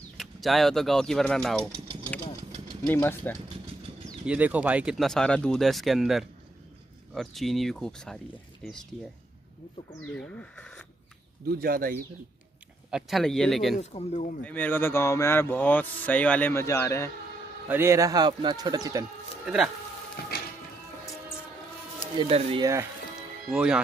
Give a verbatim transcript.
चाय हो तो गाँव की वरना ना हो। नहीं मस्त है। ये देखो भाई कितना सारा दूध है इसके अंदर और चीनी भी खूब सारी है, टेस्टी है। तो कम देगा ना, दूध ज़्यादा ही है, अच्छा लगे लेकिन कम में। मेरे को तो गांव में यार बहुत सही वाले मज़े आ रहे हैं। और ये रहा अपना छोटा चिकन, इधर ये डर रही है वो यहाँ